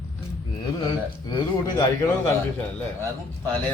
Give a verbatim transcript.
ഏത് കൂട്ടി കഴിക്കണമെന്ന് കൺഫ്യൂഷൻ അല്ലേ?